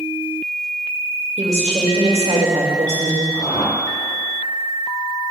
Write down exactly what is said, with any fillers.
He was changed and excited by Kirsten's call.